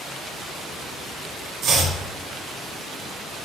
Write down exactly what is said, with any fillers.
(no speech)